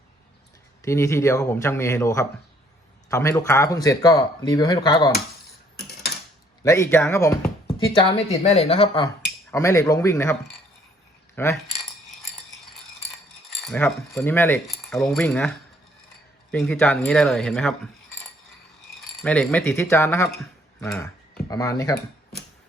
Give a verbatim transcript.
ที่นี่ที่เดียวครับผมช่างเมย์ไฮโลครับทำให้ลูกค้าเพิ่งเสร็จก็รีวิวให้ลูกค้าก่อนและอีกอย่างครับผมที่จานไม่ติดแม่เหล็กนะครับเอาเอาแม่เหล็กลงวิ่งนะครับเห็นไหมนะครับตัวนี้แม่เหล็กเอาลงวิ่งนะวิ่งที่จานอย่างนี้ได้เลยเห็นไหมครับแม่เหล็กไม่ติดที่จานนะครับอ่าประมาณนี้ครับ